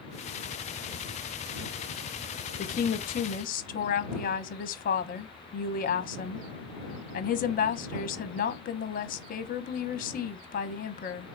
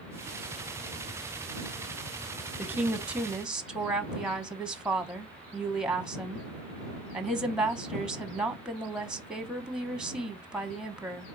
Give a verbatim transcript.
The king of Tunis tore out the eyes of his father, Uliasson, and his ambassadors had not been the less favorably received by the emperor.